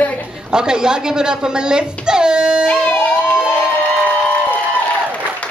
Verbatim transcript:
Okay, y'all give it up for Melissa.